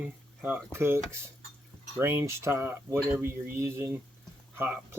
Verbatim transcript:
how it cooks, range top, whatever you're using, hot